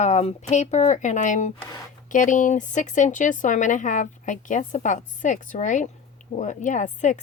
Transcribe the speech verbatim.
um, paper, and I'm getting six inches, so I'm going to have, I guess, about six, right? Well, yeah, six.